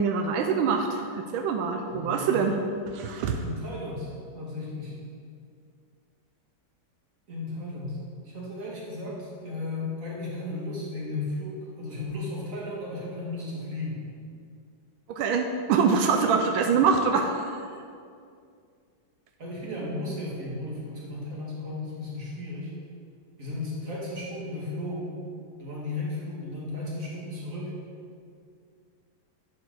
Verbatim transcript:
Eine Reise gemacht. Erzähl mal mal, wo warst du denn? In Thailand, tatsächlich. In Thailand. Ich hatte ehrlich gesagt äh, eigentlich keine Lust wegen dem Flug. Also ich habe Lust auf Thailand, aber ich habe keine Lust zu fliegen. Okay. Was hast du dann stattdessen gemacht, oder? Also ich bin ja, musste ja fliegen. Ohne Flugzeug nach Thailand zu kommen, ist ein bisschen schwierig. Wir sind dreizehn Stunden geflogen. Da war ein Direktflug und dann dreizehn Stunden zurück.